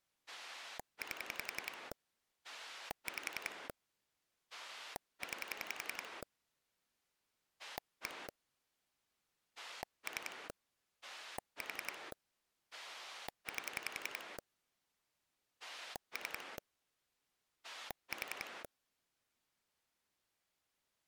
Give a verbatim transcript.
(no speech)